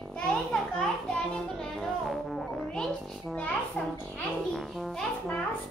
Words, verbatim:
There is a car turning on an orange. There's some candy. There's mouse